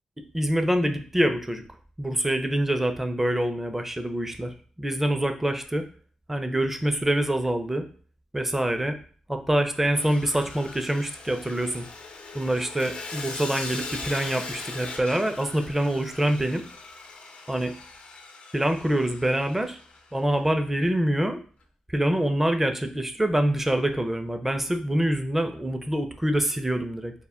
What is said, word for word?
İzmir'den de gitti ya bu çocuk. Bursa'ya gidince zaten böyle olmaya başladı bu işler. Bizden uzaklaştı. Hani görüşme süremiz azaldı vesaire. Hatta işte en son bir saçmalık yaşamıştık ya, hatırlıyorsun. Bunlar işte Bursa'dan gelip bir plan yapmıştık hep beraber. Aslında planı oluşturan benim. Hani plan kuruyoruz beraber. Bana haber verilmiyor. Planı onlar gerçekleştiriyor. Ben dışarıda kalıyorum. Bak ben sırf bunun yüzünden Umut'u da Utku'yu da siliyordum direkt.